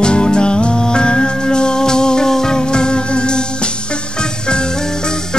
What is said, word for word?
นางลง